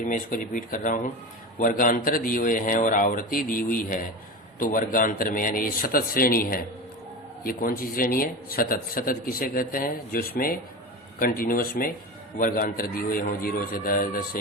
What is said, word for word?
मैं इसको रिपीट कर रहा हूँ। वर्गांतर दिए हुए हैं और आवृत्ति दी हुई है, तो वर्गांतर में यानी ये सतत श्रेणी है। ये कौन सी श्रेणी है? सतत। सतत किसे कहते हैं? जो इसमें कंटिन्यूअस में वर्गांतर दिए हुए हों, जीरो से दस, दस से